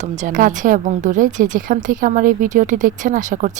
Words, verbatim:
স্বাগতম জানাই। কাছে এবং দূরে যে যেখান থেকে আমার এই ভিডিওটি দেখছেন, আশা করছি